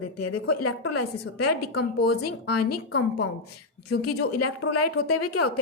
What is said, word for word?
देते हैं। देखो इलेक्ट्रोलाइसिस होता है डिकम्पोजिंग आयनिक कंपाउंड, क्योंकि जो इलेक्ट्रोलाइट होते हैं वे क्या होते हैं